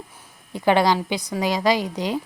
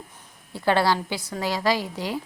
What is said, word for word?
ఇక్కడ కనిపిస్తుంది కదా ఇదే.